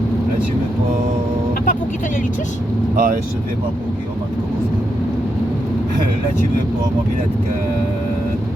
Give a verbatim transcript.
Lecimy po... A papugi to nie liczysz? A, jeszcze dwie papugi, o matko boska. Lecimy po mobiletkę